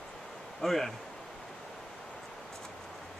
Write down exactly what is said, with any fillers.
Okay.